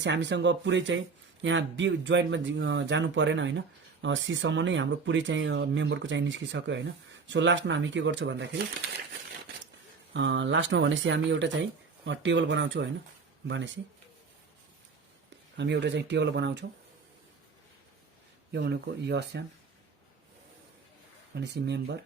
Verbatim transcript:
हामीसँग पुरै चाहिँ यहाँ बी जोइन्टमा जानु परेन हैन, सी सम्म नै हाम्रो पुरै चाहिँ मेम्बरको चाहिँ निस्किसक्यो हैन। सो लास्टमा हामी के गर्छौं भन्दाखेरि लास्टमा भनेपछि हामी एउटा चाहिँ टेबल बनाउँछौं हैन। भनेपछि हामी एउटा चाहिँ टेबल बनाउँछौं। यो भनेको यस्यान भनेपछि मेम्बर